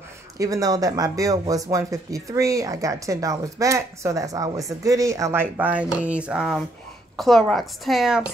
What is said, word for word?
Even though that my bill was one fifty-three, I got ten dollars back. So that's always a goodie. I like buying these um, Clorox tabs.